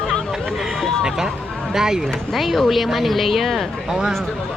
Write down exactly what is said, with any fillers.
แต่ก็ได้อยู่นะได้อยู่เรียงมาหนึ่งเลเยอร์เพราะว่า